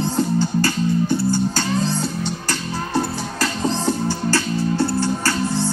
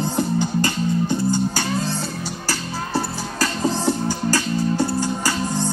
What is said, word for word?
(no speech)